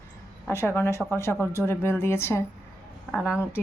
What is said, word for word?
আসার কারণে সকাল সকাল জোরে বেল দিয়েছে। আর আংটি